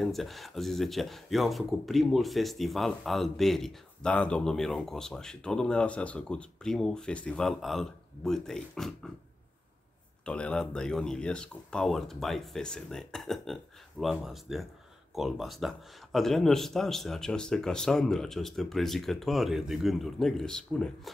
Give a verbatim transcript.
A zis de ce? Eu am făcut primul festival al berii. Da, domnul Miron Cosma. Și tot dumneavoastră ați făcut primul festival al bâtei. Tolerat de Ion Iliescu. Powered by F S N. Luam azi de Colbas, da. Adriana Stase, această Casandra, această prezicătoare de gânduri negre, spune: